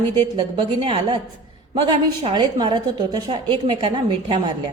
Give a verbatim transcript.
आम्ही देत लगबगीने आलात. मग आम्ही शाळेत मारत होतो तशा एकमेकांना मिठ्या मारल्या.